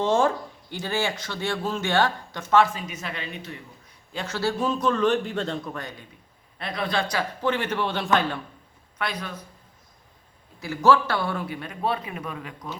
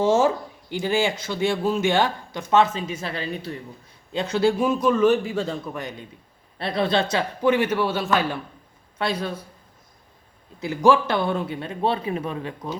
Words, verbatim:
পর এটারে একশো দিয়ে গুণ দেওয়া তোর পার্সেন্টেজ আকারে নিতে হইব। একশো দিয়ে গুণ করলে বিভেদাঙ্ক পাইয়া লিবি। এক আচ্ছা পরিমিত ব্যবধান পাইলাম পাইছস তাহলে গড়টা হরম কি মানে গড় কেমনি পারবে এখন